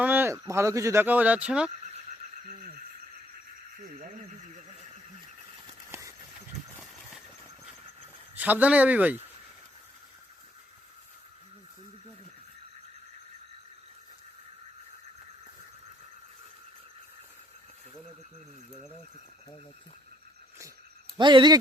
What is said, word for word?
ভালো কিছু দেখাও যাচ্ছে না। সাবধানে যাবি ভাই। ভাই এদিকে